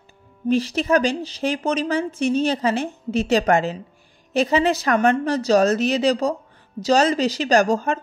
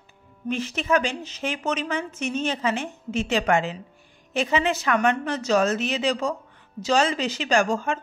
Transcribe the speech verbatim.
মিষ্টি খাবেন সেই পরিমাণ চিনি এখানে দিতে পারেন। এখানে সামান্য জল দিয়ে দেব। জল বেশি ব্যবহার